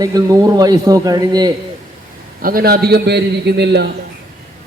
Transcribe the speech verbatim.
അല്ലെങ്കിൽ നൂറ് വയസ്സോ കഴിഞ്ഞ് അങ്ങനെ അധികം പേരിരിക്കുന്നില്ല.